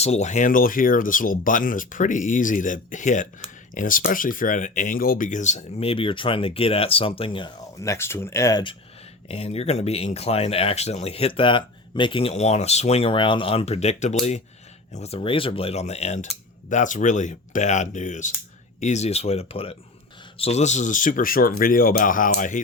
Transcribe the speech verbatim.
This little handle here, this little button is pretty easy to hit, and especially if you're at an angle, because maybe you're trying to get at something uh, next to an edge, and you're going to be inclined to accidentally hit that, making it want to swing around unpredictably. And with the razor blade on the end, that's really bad news. Easiest way to put it. So this is a super short video about how I hate